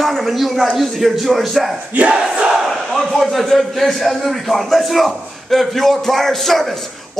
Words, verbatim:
Congressman, you and I use it here. Do you understand? Yes, sir! On points identification and liberty card. Listen up. If your prior service